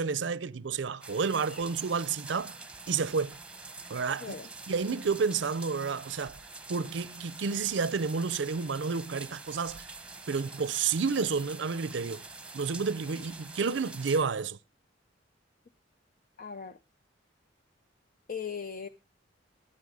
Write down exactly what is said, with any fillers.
esa de que el tipo se bajó del barco en su balsita y se fue, ¿verdad? Y ahí me quedo pensando, ¿verdad? O sea, ¿por qué, qué, qué necesidad tenemos los seres humanos de buscar estas cosas, pero imposibles son a mi criterio? No sé cómo te explico. ¿Y, y qué es lo que nos lleva a eso? A ver, eh,